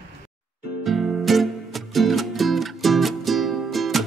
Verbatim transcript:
(no speech)